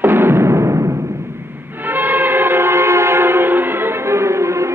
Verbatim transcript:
(no speech)